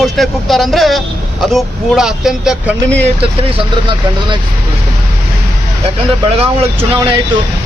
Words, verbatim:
ಘೋಷಣೆ ಕೂಗ್ತಾರಂದ್ರೆ ಅದು ಕೂಡ ಅತ್ಯಂತ ಖಂಡನೀಯ ಈ ಸಂದರ್ಭನ ಖಂಡನೆ. ಯಾಕಂದ್ರೆ ಬೆಳಗಾವಿ ಒಳಗೆ ಚುನಾವಣೆ ಆಯಿತು.